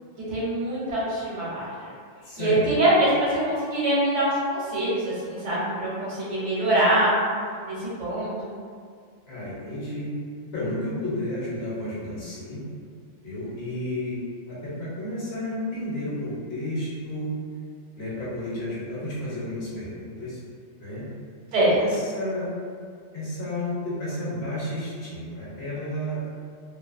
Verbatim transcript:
Que tem muita autoestima baixa. E eu queria ver se você conseguiria me dar uns conselhos, assim, sabe, pra eu conseguir melhorar nesse ponto. Ah, entendi. Então, no que eu puder ajudar, eu vou ajudar sim. Eu e até para começar a entender o contexto, né, para poder te ajudar, eu vou te fazer algumas perguntas, né. Certo. Essa essa alta essa baixa estima, ela